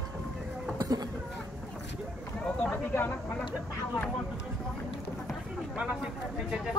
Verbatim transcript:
Foto bertiga anak mana? Mana sih?